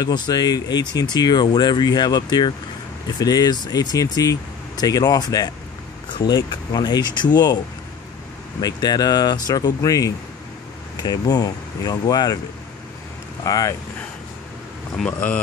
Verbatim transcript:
I'm gonna say A T and T or whatever you have up there. If it is A T and T, take it off that. Click on H two O. Make that uh circle green. Okay, boom. You're gonna go out of it. Alright. I'm gonna uh